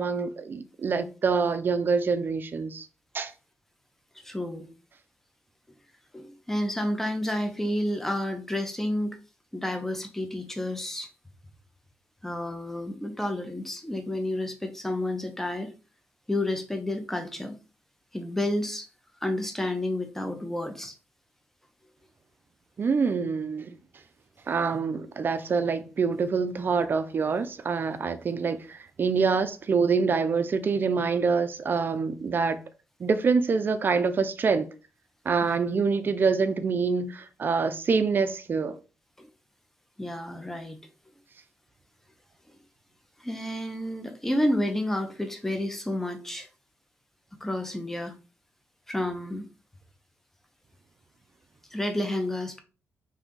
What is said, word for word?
among like the younger generations. True. And sometimes I feel uh, dressing diversity teaches uh, tolerance. Like when you respect someone's attire, you respect their culture. It builds understanding without words. Hmm. Um, that's a like beautiful thought of yours. Uh, I think like India's clothing diversity remind us um, that difference is a kind of a strength, and unity doesn't mean uh, sameness here. Yeah, right. And even wedding outfits vary so much across India, from red lehengas